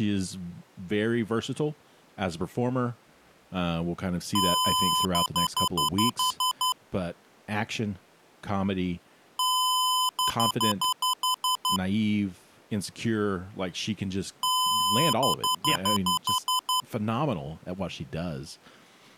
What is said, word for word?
He is very versatile as a performer. Uh, we'll kind of see that, I think, throughout the next couple of weeks. But action, comedy, confident, naive, insecure, like she can just land all of it. Yeah. I mean, just phenomenal at what she does.